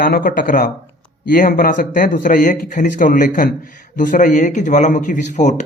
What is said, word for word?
चट्टानों का टकराव, ये हम बना सकते हैं। दूसरा ये कि खनिज का उल्लेखन, दूसरा ये कि ज्वालामुखी विस्फोट।